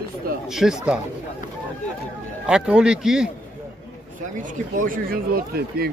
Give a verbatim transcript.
trzysta. A króliki? Samiczki po osiemdziesiąt złotych.